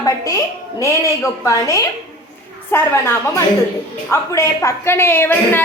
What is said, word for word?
కాబట్టి నేనే గొప్ప అని సర్వనామం అంటుంది. అప్పుడే పక్కనే ఎవరున్నారు?